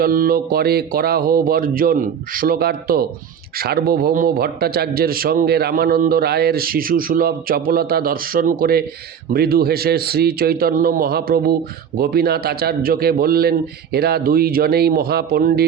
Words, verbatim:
করে করাহ বর্জন। শ্লোকার্থ। সার্বভৌম ভট্টাচার্যের সঙ্গে রামানন্দ রায়ের শিশু সুলভ চপলতা দর্শন করে মৃদু হেসে শ্রী চৈতন্য মহাপ্রভু গোপীনাথ আচার্যকে বললেন, এরা দুইজনেই মহাপণ্ডিত।